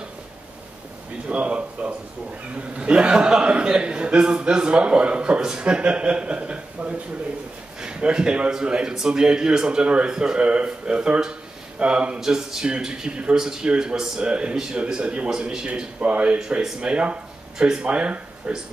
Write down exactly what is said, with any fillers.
You two are about to store. Yeah, okay. This is this is one point, of course. But it's related. Okay, but it's related. So the idea is on January third, um, just to, to keep you posted here, it was uh, initiated. This idea was initiated by Trace Meyer. Trace Meyer. Trace